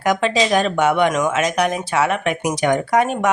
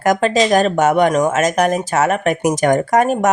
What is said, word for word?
కాపట్య గారు బాబాను అడగాలని చాలా ప్రయత్నించేవారు. కానీ బా